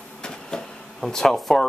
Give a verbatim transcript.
That's how far